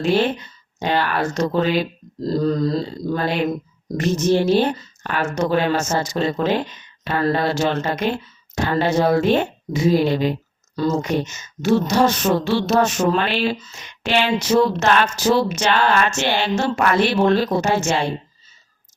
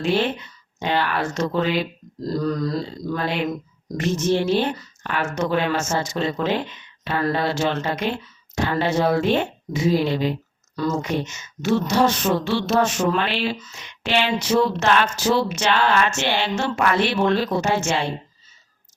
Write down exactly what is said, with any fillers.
দিয়ে আলতো করে মানে ভিজিয়ে নিয়ে আলতো করে ম্যাসাজ করে করে ঠান্ডা জলটাকে ঠান্ডা জল দিয়ে ধুয়ে নেবে মুখে। দুর্ধর্ষ দুর্ধর্ষ মানে ট্যান ছোপ দাগ ছোপ যা আছে একদম পালিয়ে বলবে কোথায় যাই।